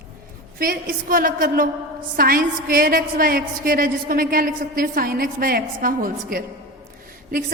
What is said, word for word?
फिर इसको अलग कर लो, sine square x bye x square है जिसको मैं क्या लिख सकती हूँ, साइन एक्स बाय एक्स का होल स्क्वेयर लिख सकती